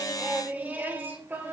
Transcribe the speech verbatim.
(no speech)